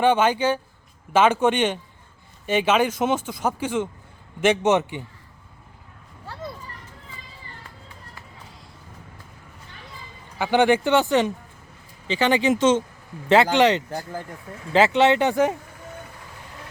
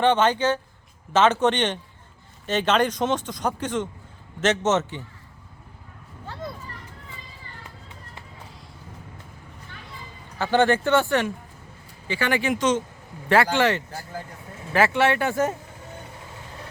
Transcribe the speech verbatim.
আমরা ভাইকে দাঁড় করিয়ে এই গাড়ির সমস্ত সব কিছু দেখবো আর কি। আপনারা দেখতে পাচ্ছেন এখানে কিন্তু ব্যাকলাইট ব্যাকলাইট আছে